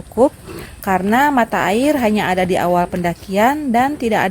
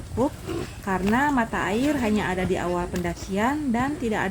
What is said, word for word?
cukup karena mata air hanya ada di awal pendakian dan tidak ada